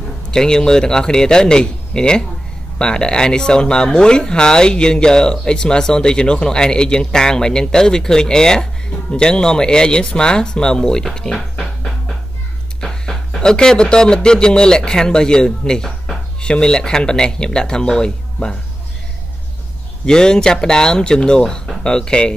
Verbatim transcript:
chẳng như mưa thằng kia tới nì nhé và đợi ai này xong mà muối hơi dương giờ x mà xong từ trường không ai này dương tàng mà nhân tới với khơi é chẳng nó mà é dương smart mà mùi được nè ok và tôi một tiết dương mưa lại khăn bao giờ nè cho mình lại khăn bạn này nhậm đã tham mồi và dương chắp đám chùm nùa ok